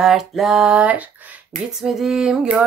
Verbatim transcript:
dertler. Gitmedim gör